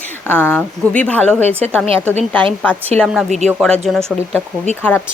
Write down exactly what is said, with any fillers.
খুবই ভালো হয়েছে। তো আমি এতদিন টাইম পাচ্ছিলাম না ভিডিও করার জন্য, শরীরটা খুবই খারাপ